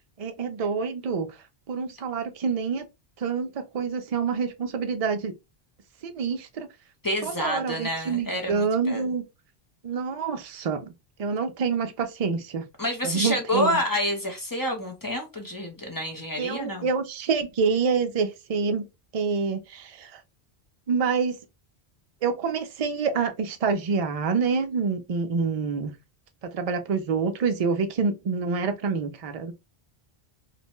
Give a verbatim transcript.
É, é doido por um salário que nem é tanta coisa assim, é uma responsabilidade sinistra. Toda hora Pesado, alguém te né? Era muito pesado. ligando. Nossa, eu não tenho mais paciência. Mas Eu você não chegou tenho. a, a exercer algum tempo de, de- na engenharia, Eu, não? eu cheguei a exercer, é, mas eu comecei a estagiar, né, para trabalhar para os outros e eu vi que não era para mim, cara.